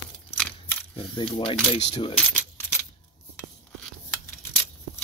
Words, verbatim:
Got a big wide base to it.